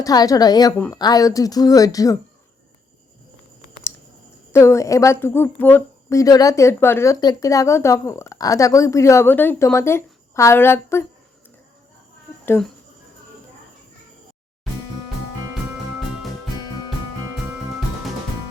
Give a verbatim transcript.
থাড়া ছড়া এরকম আয় অতি শুরু হয়েছিল। তো এবার টুকু ভিডিওটা তেজ পর্যন্ত দেখতে থাকো, তখন আশা করি ভিডিও অবশ্যই তোমাদের ভালো লাগবে। তো